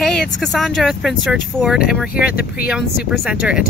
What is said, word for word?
Hey, it's Cassandra with Prince George Ford, and we're here at the Pre-Owned Supercenter at